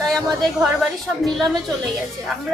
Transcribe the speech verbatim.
তাই আমাদের ঘর বাড়ি সব নিলামে চলে গেছে। আমরা